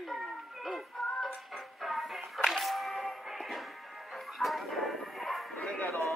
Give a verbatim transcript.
现在喽。